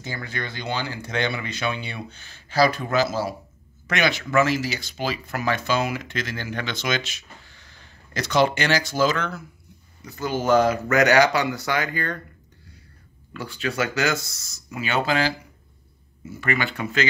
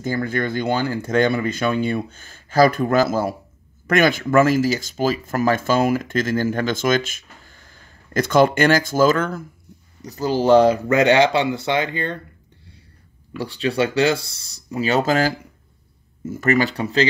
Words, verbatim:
Gamer zero zero one, and today I'm going to be showing you how to run, well, pretty much running the exploit from my phone to the Nintendo Switch. It's called N X Loader. This little uh, red app on the side here looks just like this. When you open it, you pretty much configure